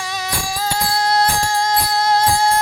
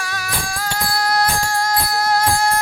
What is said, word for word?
(no speech)